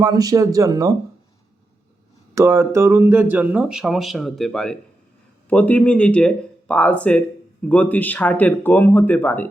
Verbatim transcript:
মানুষের জন্য তরুণদের জন্য সমস্যা হতে পারে। প্রতি মিনিটে পালসের গতি ষাটের কম হতে পারে।